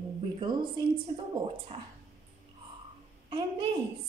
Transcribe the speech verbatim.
wiggles into the water. And there's